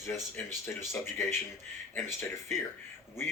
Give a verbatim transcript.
exists in a state of subjugation and a state of fear. We